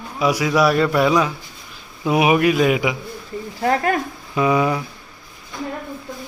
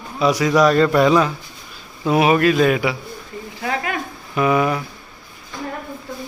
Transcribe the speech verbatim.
ਅਸੀਂ ਤਾਂ ਆ ਗਏ ਪਹਿਲਾਂ, ਤੂੰ ਹੋ ਗਈ ਲੇਟ। ਠੀਕ ਠਾਕ ਆ? ਹਾਂ। ਮੇਰਾ ਪੁੱਤ ਵੀ